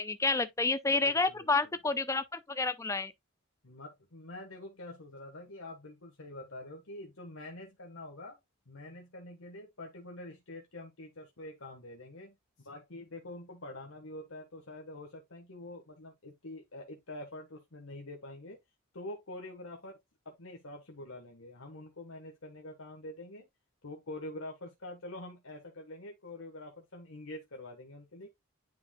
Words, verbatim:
क्या लगता है, ये सही रहेगा या फिर बाहर से कोरियोग्राफर्स वगैरह बुलाए? मत मैं देखो क्या सोच रहा था कि आप बिल्कुल सही बता रहे हो कि जो मैनेज करना होगा, मैनेज करने के लिए पर्टिकुलर स्टेट के हम टीचर्स को ये काम दे देंगे। बाकी देखो उनको पढ़ाना भी होता है, तो शायद हो सकता है कि वो मतलब इतनी इतना एफर्ट उसमें नहीं दे पाएंगे, तो वो कोरियोग्राफर अपने हिसाब से बुला लेंगे, हम उनको मैनेज करने का काम दे देंगे। तो वो कोरियोग्राफर्स का चलो हम ऐसा कर लेंगे, कोरियोग्राफर्स हम इंगेज करवा देंगे उनके लिए।